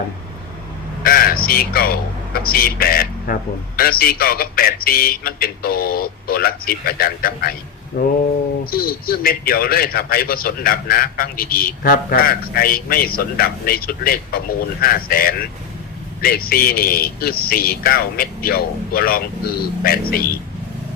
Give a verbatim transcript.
อ่าสี่เก้ากับสี่แปดครับผมแล้วสี่เก้ากับแปดสี่มันเป็นตัวตัวลักซิปอาจารย์จำไห้โอ้ชื่อชื่อเม็ดเดียวเลยถ้าใครบ่สนดับนะฟังดีๆครับถ้าใครไม่สนดับในชุดเลขประมูลห้าแสนเลขสี่นี่คือสี่เก้าเม็ดเดียวตัวรองคือแปดสี่